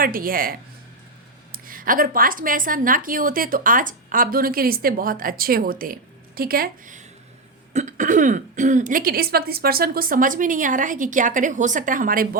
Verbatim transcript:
Property है। अगर past में ऐसा ना किए होते तो आज आप दोनों के रिश्ते बहुत अच्छे होते, ठीक है। लेकिन इस वक्त इस पर्सन को समझ में नहीं आ रहा है कि क्या करे। हो सकता है हमारे